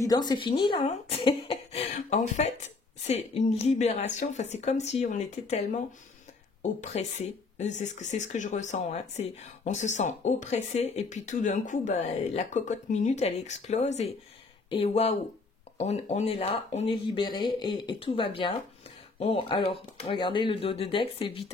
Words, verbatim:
C'est fini là, hein. En fait, c'est une libération, enfin, c'est comme si on était tellement oppressé, c'est ce que, c'est ce que je ressens, hein. On se sent oppressé et puis tout d'un coup, bah, la cocotte minute, elle explose et, et waouh, on, on est là, on est libéré et, et tout va bien. On, alors, regardez le dos de deck, c'est vital.